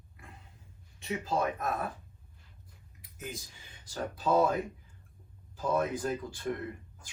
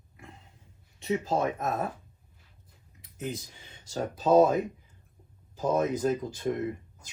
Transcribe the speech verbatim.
two pi r is, so pi, pi is equal to